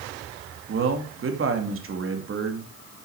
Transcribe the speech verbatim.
Well, goodbye, Mister Redbird.